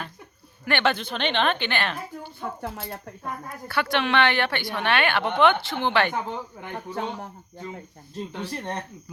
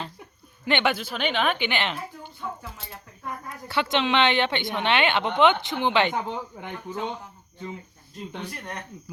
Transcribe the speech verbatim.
네 baju sonai no ha kene a khakchang ma ya phai sonai abapo chumu bai